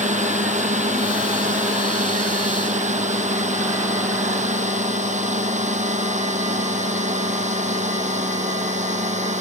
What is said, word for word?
(no speech)